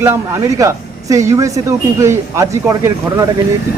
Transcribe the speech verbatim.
America সেই ইউএসএতেও কিন্তু এই আরজি করকের ঘটনাটাকে নিয়ে